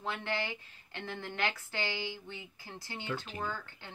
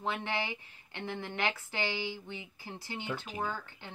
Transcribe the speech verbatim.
one day, and then the next day we continued to work, and